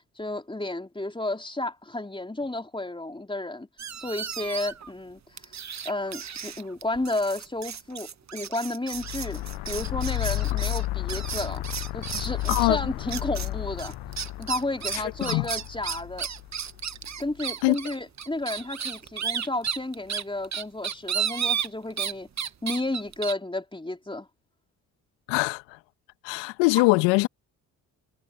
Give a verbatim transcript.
就脸比如说下很严重的毁容的人做一些嗯呃五官的修复，五官的面具，比如说那个人没有鼻子了，就是这样挺恐怖的。他会给他做一个假的，根据根据那个人他可以提供照片给那个工作室，那工作室就会给你捏一个你的鼻子。那其实我觉得